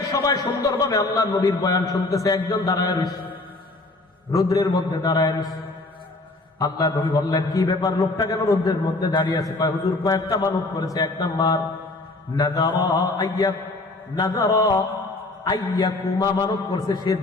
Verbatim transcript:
সবাই সুন্দরভাবে আল্লাহ নবীর বয়ান শুনতেছে, একজন দাঁড়ায় রয়েছে, রৌদ্রের মধ্যে দাঁড়ায় রয়েছে। আল্লাহ নবী বললেন, কি ব্যাপার, লোকটা কেন রৌদ্রের মধ্যে দাঁড়িয়ে আছে? কয়, হুজুর কয়েকটা মানত করেছে। এক নাম্বার নাযারা আইয়াক নাযারা আইয়াকুমা মানত করছে, সে